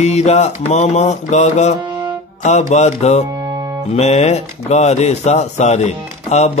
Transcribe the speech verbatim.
रा म म गा गा, अब ध मैं गा रे सा सा रे, अब